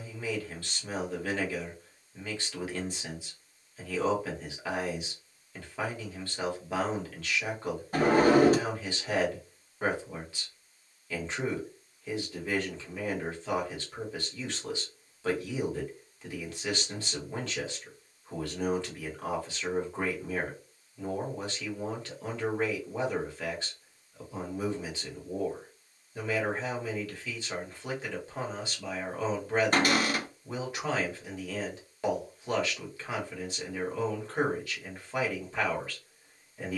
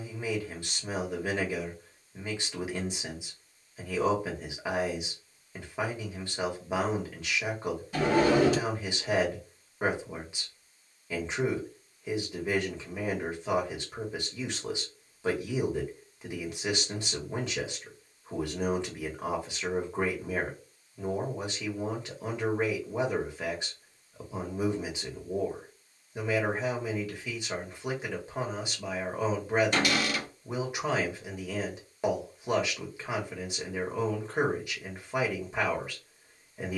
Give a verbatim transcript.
He made him smell the vinegar mixed with incense, and he opened his eyes, and finding himself bound and shackled, bowed down his head earthwards. In truth, his division commander thought his purpose useless, but yielded to the insistence of Winchester, who was known to be an officer of great merit, nor was he wont to underrate weather effects upon movements in war. No matter how many defeats are inflicted upon us by our own brethren, we'll triumph in the end, all flushed with confidence in their own courage and fighting powers, and the